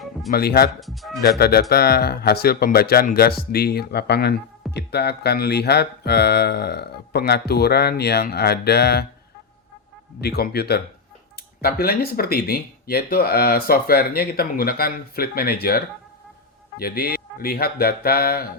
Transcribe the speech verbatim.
melihat data-data hasil pembacaan gas di lapangan. Kita akan lihat uh, pengaturan yang ada di komputer. Tampilannya seperti ini, yaitu uh, softwarenya kita menggunakan Fleet Manager. Jadi lihat data